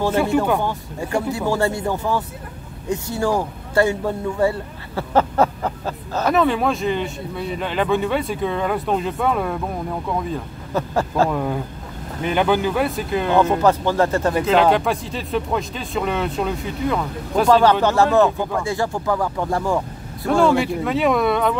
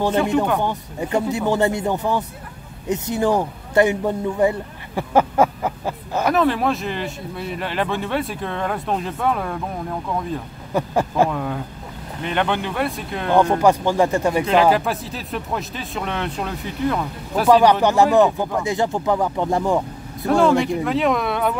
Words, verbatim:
Mon ami d'enfance, comme dit mon ami d'enfance, et sinon, t'as une bonne nouvelle? Ah non, mais moi, je, je, la, la bonne nouvelle, c'est qu'à l'instant où je parle, bon, on est encore en vie. Hein. Bon, euh, mais la bonne nouvelle, c'est que... Oh, faut pas se prendre la tête avec que ça. La capacité de se projeter sur le, sur le futur, faut ça, pas avoir peur de la mort. Faut pas, déjà, faut pas avoir peur de la mort. Souvent, non, non, mais de toute manière, euh, avoir